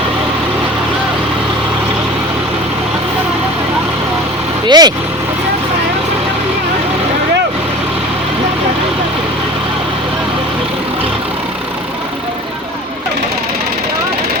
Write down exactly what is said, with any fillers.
ए